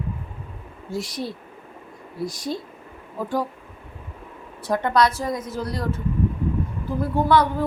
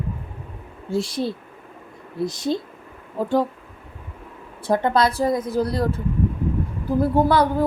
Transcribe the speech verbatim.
ঋষি ঋষি ওঠো, ছটা পাঁচ হয়ে গেছে, জলদি ওঠো। তুমি ঘুমাও, তুমি